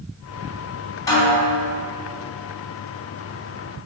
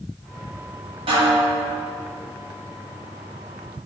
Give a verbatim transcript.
(no speech)